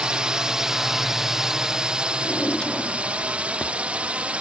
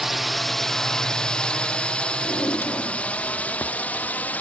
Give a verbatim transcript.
(no speech)